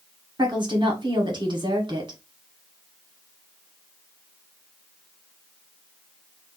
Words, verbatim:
Freckles did not feel that he deserved it.